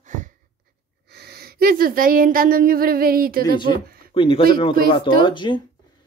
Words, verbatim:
Questo sta diventando il mio preferito. Dopo... Quindi cosa abbiamo questo... trovato oggi?